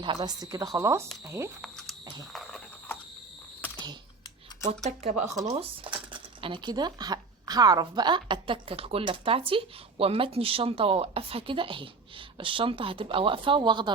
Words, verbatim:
بس كده خلاص اهي اهي اهي. والتكه بقى خلاص انا كده هعرف بقى التكه الكله بتاعتي، واما اتني الشنطه واوقفها كده اهي، الشنطه هتبقى واقفه واخده